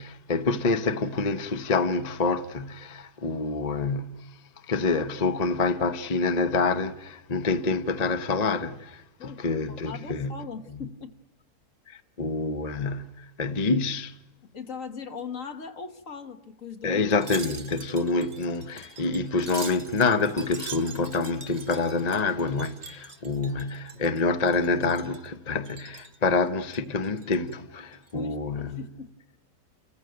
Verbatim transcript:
É, depois tem essa componente social muito forte. O, eh, quer dizer, a pessoa quando vai para a piscina nadar não tem tempo para estar a falar. Porque tem Nada que. fala. O, eh, diz. Eu estava a dizer ou nada ou fala, porque os É, dois. exatamente, a pessoa não, não- e, e depois normalmente nada, porque a pessoa não pode estar muito tempo parada na água, não é? O- é melhor estar a nadar do que pa- parado, não se fica muito tempo. Pois. O,